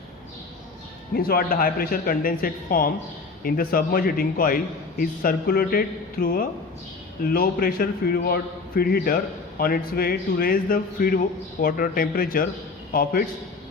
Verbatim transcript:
Means what? The high pressure condensate formed in the submerged heating coil is circulated through a low pressure feed, feed heater on its way to raise the feed water temperature of its